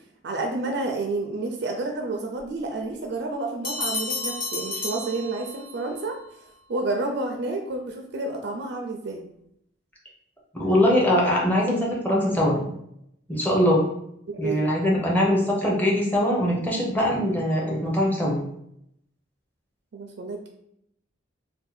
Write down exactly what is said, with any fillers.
على قد ما انا يعني نفسي اجرب الوصفات دي، لا انا نفسي اجربها بقى في المطعم هناك نفسه، يعني مش في مصر، هنا انا عايشه في فرنسا واجربها هناك وبشوف كده يبقى طعمها عامل ازاي. والله آه، انا عايزه نسافر فرنسا سوا ان شاء الله. يعني انا عايزه نبقى نعمل السفره الجايه دي سوا ونكتشف بقى ال- المطاعم سوا. خلاص والله.